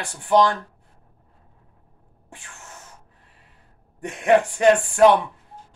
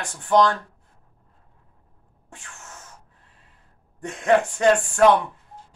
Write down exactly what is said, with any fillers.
some fun. This has some